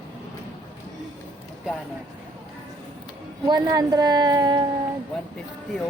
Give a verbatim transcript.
Kano? one hundred. one fifty oh.